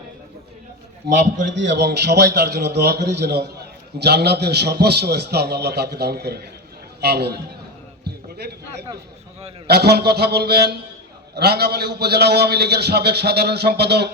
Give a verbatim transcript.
মাফ করে দিই এবং সবাই তার জন্য দোয়া করি যেন জান্নাতের সর্বোচ্চ স্থান আল্লাহ তাকে দান করেন, আমিন। এখন কথা বলবেন রাঙ্গামালী উপজেলা আওয়ামী লীগের সাবেক সাধারণ সম্পাদক